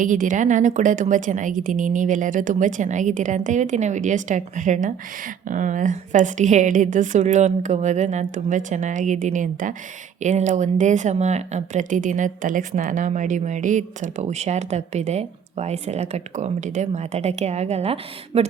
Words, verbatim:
ಹೇಗಿದ್ದೀರಾ? ನಾನು ಕೂಡ ತುಂಬ ಚೆನ್ನಾಗಿದ್ದೀನಿ. ನೀವೆಲ್ಲರೂ ತುಂಬ ಚೆನ್ನಾಗಿದ್ದೀರಾ ಅಂತ ಇವತ್ತಿನ ವಿಡಿಯೋ ಸ್ಟಾರ್ಟ್ ಮಾಡೋಣ. ಫಸ್ಟ್ ಹೇಳಿದ್ದು ಸುಳ್ಳು ಅಂದ್ಕೊಬೋದು, ನಾನು ತುಂಬ ಚೆನ್ನಾಗಿದ್ದೀನಿ ಅಂತ. ಏನೆಲ್ಲ ಒಂದೇ ಸಮ ಪ್ರತಿದಿನ ತಲೆಗೆ ಸ್ನಾನ ಮಾಡಿ ಮಾಡಿ ಸ್ವಲ್ಪ ಹುಷಾರು ತಪ್ಪಿದೆ, ವಾಯ್ಸ್ ಎಲ್ಲ ಕಟ್ಕೊಂಬಿಟ್ಟಿದೆ, ಮಾತಾಡೋಕ್ಕೆ ಆಗಲ್ಲ. ಬಟ್